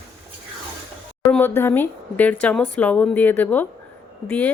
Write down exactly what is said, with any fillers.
ওর মধ্যে আমি দেড় চামচ লবণ দিয়ে দেব, দিয়ে